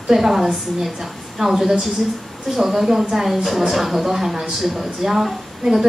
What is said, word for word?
对爸爸的思念这样子。那我觉得其实这首歌用在什么场合都还蛮适合，只要那个对。